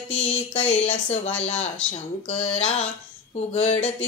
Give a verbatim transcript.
कैलासवाला Shankara उघडती